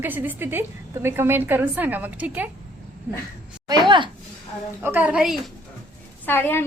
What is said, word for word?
कशी दिसते ते तुम्ही कमेंट करून सांगा मग, ठीक आहे ना? ओ कार भारी साडी